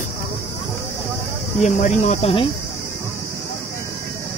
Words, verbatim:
ये मरी माता है।